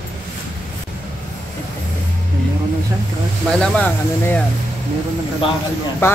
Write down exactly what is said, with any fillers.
Meron na siya, crush. Malamang, ano na yan? Meron na bakal yan.